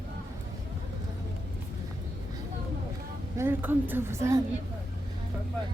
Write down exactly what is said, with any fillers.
웰컴 투 부산.